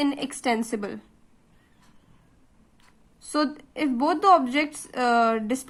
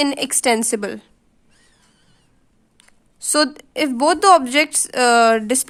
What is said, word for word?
inextensible. So if both the objects uh, display